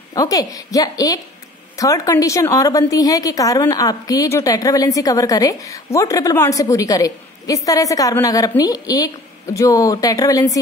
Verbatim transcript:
Okay, या एक third condition और बनती है कि कार्बन आपकी जो टेट्रावैलेंसी कवर करे वो ट्रिपल बॉन्ड से पूरी करे। इस तरह से कार्बन अगर अपनी एक जो टेट्रावैलेंसी